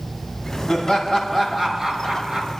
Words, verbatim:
(no speech)